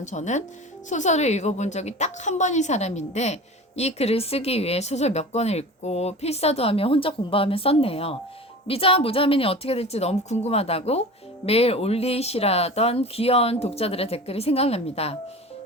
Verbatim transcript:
저는 소설을 읽어본 적이 딱 한 번인 사람인데 이 글을 쓰기 위해 소설 몇 권을 읽고 필사도 하며 혼자 공부하며 썼네요. 미자와 무자민이 어떻게 될지 너무 궁금하다고 매일 올리시라던 귀여운 독자들의 댓글이 생각납니다.